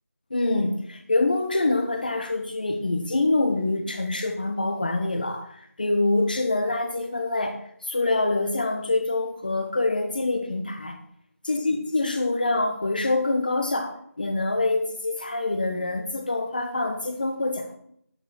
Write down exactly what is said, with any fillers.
嗯，人工智能和大数据已经用于城市环保管理了，比如智能垃圾分类、塑料流向追踪和个人激励平台。这些技术让回收更高效，也能为积极参与的人自动发放积分或奖